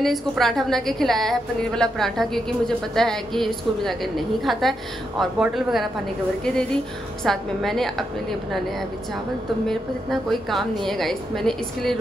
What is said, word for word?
मैंने इसको पराठा बना के खिलाया है, पनीर वाला पराठा, क्योंकि मुझे पता है कि स्कूल में जाके नहीं खाता है। और बॉटल वगैरह पानी के भर के दे दी। साथ में मैंने अपने लिए बना लिया है अभी चावल। तो मेरे पास इतना कोई काम नहीं है गाइस, मैंने इसके लिए